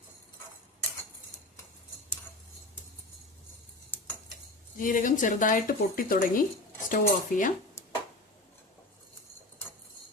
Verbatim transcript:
ജീരകം ചെറുതായിട്ട് പൊട്ടി തുടങ്ങി. സ്റ്റൗ ഓഫ് ചെയ്യാം.